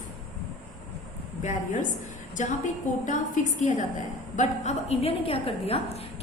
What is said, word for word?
barriers जहां पे Kota fix किया जाता है, बट अब इंडिया ने क्या कर दिया